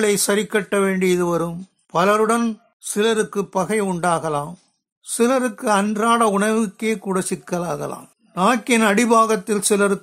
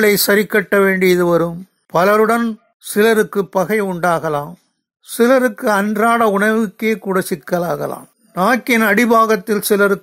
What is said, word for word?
சரி கட்ட வேண்டியது வரும். பலருடன் சிலருக்கு பகை உண்டாகலாம். சிலருக்கு அன்றாட உணவுக்கே கூட சிக்கலாகலாம். நாக்கின் அடிபாகத்தில் சிலருக்கு